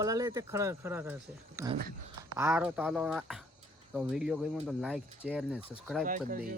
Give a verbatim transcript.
બોલાલે તે ખરા ખરા કરશે આ રો તો હાલો તો વિડિયો ગમ્યો તો લાઈક શેર ને સબસ્ક્રાઇબ કરી દે.